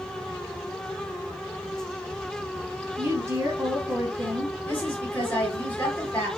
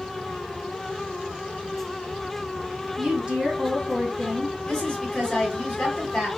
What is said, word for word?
You dear old hoard thing, this is because I've used up the fat